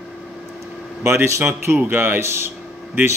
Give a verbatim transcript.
But it's not two, guys. This